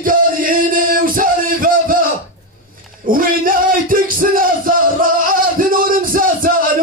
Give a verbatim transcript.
تديني وسالفافا وينايتك سنة زهرة عاد نور مساسان